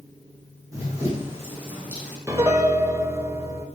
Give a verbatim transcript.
(no speech)